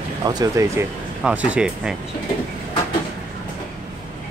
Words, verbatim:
哦，只有这一间。好，谢谢，哎。